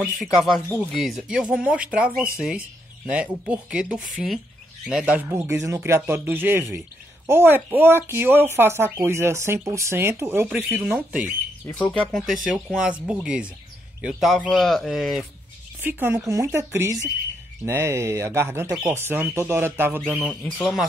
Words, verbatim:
onde ficavam as burguesas. E eu vou mostrar a vocês, né, o porquê do fim, né, das burguesas no criatório do G V. Ou é ou aqui, ou eu faço a coisa cem por cento, eu prefiro não ter. E foi o que aconteceu com as burguesas. Eu tava é, ficando com muita crise, né, a garganta coçando, toda hora tava dando inflamação.